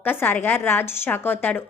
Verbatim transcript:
ఒక్కసారిగా రాజ్ షాక్ అవుతాడు.